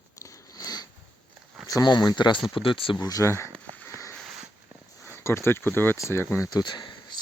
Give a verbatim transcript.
Самому інтересно подивитися, бо вже кортить подивитися, як вони тут